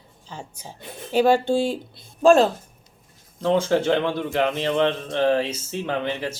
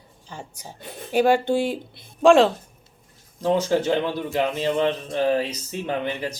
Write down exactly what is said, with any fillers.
আচ্ছা, এবার তুই বলো। নমস্কার, জয় মা দুর্গা। আমি আবার এসছি ম্যামের কাছে